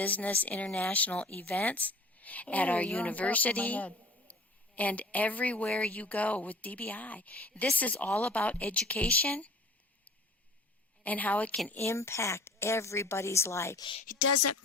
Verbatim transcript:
business international events, at hey, our university, and everywhere you go with D B I. This is all about education and how it can impact everybody's life. It doesn't